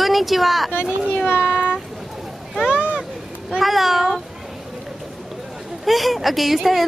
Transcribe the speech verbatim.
こんにちは。こんにちは。Ah, hello. Okay, you start.